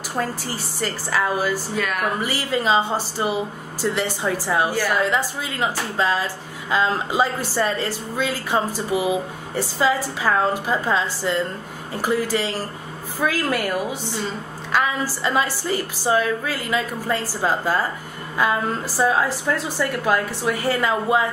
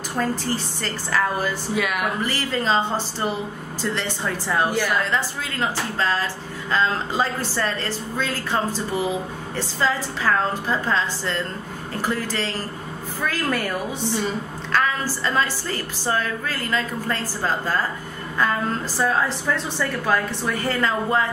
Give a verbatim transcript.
twenty-six hours yeah. from leaving our hostel to this hotel. Yeah. So that's really not too bad. Um, like we said, it's really comfortable. It's thirty pounds per person, including free meals mm-hmm. and a night's sleep. So really no complaints about that. Um, so I suppose we'll say goodbye because we're here now working.